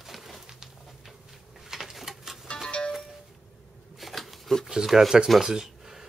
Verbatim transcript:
Oop, just got a text message.